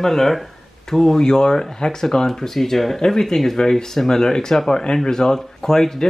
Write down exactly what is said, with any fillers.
Similar to your hexagon procedure, everything is very similar except our end result quite different.